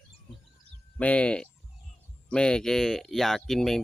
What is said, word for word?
แม่แม่แกอยากกินแมง